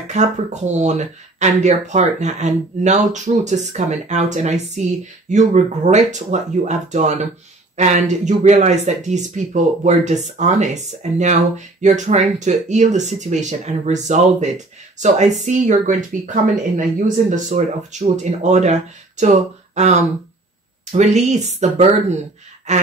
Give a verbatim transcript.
Capricorn and their partner, and now truth is coming out, and I see you regret what you have done, and you realize that these people were dishonest, and now you're trying to heal the situation and resolve it. So I see you're going to be coming in and using the sword of truth in order to um, release the burden